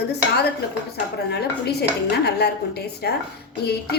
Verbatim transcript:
வந்து சாதத்தில் போட்டு சாப்பிட்றதுனால புளி சேர்த்திங்கன்னா நல்லாயிருக்கும் டேஸ்ட்டாக. நீங்கள் இட்லி